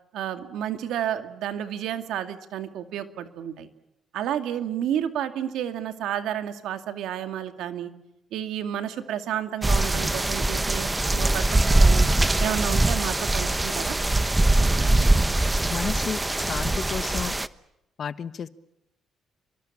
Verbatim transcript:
ఆహ్, మంచిగా దాంట్లో విజయం సాధించడానికి ఉపయోగపడుతూ ఉంటాయి. అలాగే మీరు పాటించే ఏదైనా సాధారణ శ్వాస వ్యాయామాలు కానీ, ఈ ఈ మనసు ప్రశాంతంగా ఉండడం కోసం చేసే ఒక పద్ధతులు కానీ ఏమన్నా ఉంటే మాతో పంచుకుంటారా? మనసు శాంతి కోసం పాటించే